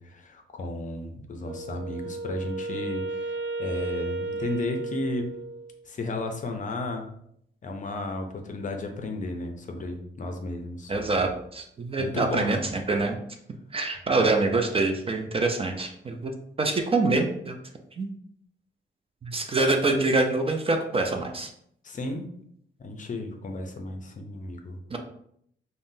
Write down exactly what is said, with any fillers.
com os nossos amigos para a gente é, entender que se relacionar é uma oportunidade de aprender, né, sobre nós mesmos. Exato. E tá Muito aprendendo bom. sempre, né? Valeu, amigo, gostei, foi interessante. Eu vou- acho que comer. eu- Se quiser depois me ligar de novo, a gente já conversa mais. Sim, a gente conversa mais sim, amigo.